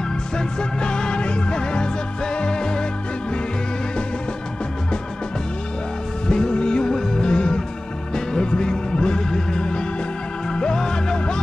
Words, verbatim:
Cincinnati has affected me. I feel you with me everywhere.